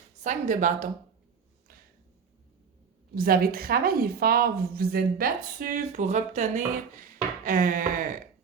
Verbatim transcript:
cinq de bâton. Vous avez travaillé fort, vous vous êtes battu pour obtenir euh,